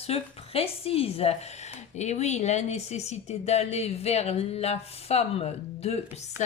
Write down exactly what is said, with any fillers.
se précise. Et oui, la nécessité d'aller vers la femme de sa